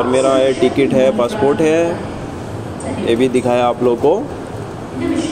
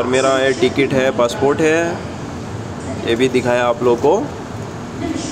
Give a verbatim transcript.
और मेरा टिकट है, पासपोर्ट है, ये भी दिखाया आप लोगों को।